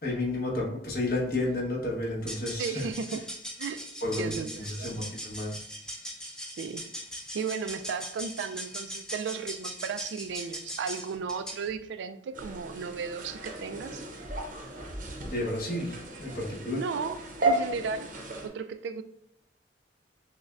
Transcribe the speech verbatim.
ahí mínimo, pues ahí la entienden, ¿no? También, entonces, sí. por lo mismo se motivan más. Sí. Y bueno, me estabas contando entonces de los ritmos brasileños. ¿Alguno otro diferente, como novedoso que tengas? ¿De Brasil en particular? No, en general, otro que te guste.